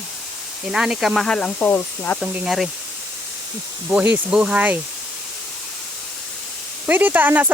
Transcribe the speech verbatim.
Inani ka mahal ang falls nga atong gingari. Buhis buhay. Pwede ta ana sa